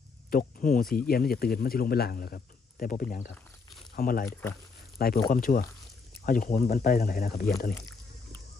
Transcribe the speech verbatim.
จกหูสีเอียนมันจะตื่นมันจะลงไปล่างแล้วครับแต่พอเป็นอย่างครับเอามาไล่ดีกว่าไล่เพื่อความชั่วเขาจะโหนมันไปทางไหนนะครับเอียนตัวนี้